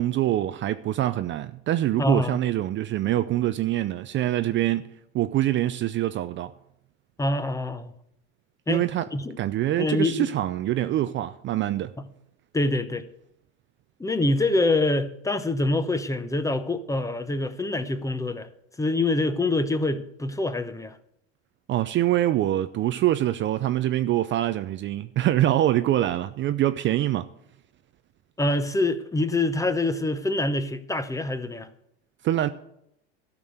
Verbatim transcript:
工作还不算很难，但是如果像啊那种就是没有工作经验的，现在在这边我估计连实习都找不到，啊啊！哎，因为他你是感觉这个市呃你场有点恶化，慢慢的。对对对，那你这个当时怎么会选择到工呃这个芬兰去工作的？是因为这个工作机会不错还是怎么样？哦，是因为我读硕士的时候，他们这边给我发了奖学金，然后我就过来了，因为比较便宜嘛。呃，是你这他这个是芬兰的学大学还是怎么样？芬兰